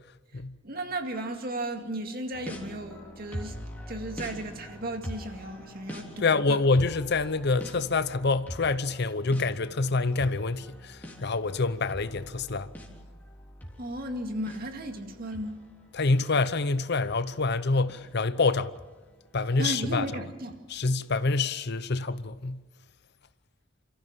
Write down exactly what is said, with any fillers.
那那比方说，你现在有没有就是就是在这个财报季想要想要？对啊，我我就是在那个特斯拉财报出来之前，我就感觉特斯拉应该没问题，然后我就买了一点特斯拉。哦，你已经买它，它已经出来了吗？它已经出来了，上已经出来，然后出完了之后，然后就暴涨，百分之十吧，涨了十几，百分之十是差不多，嗯。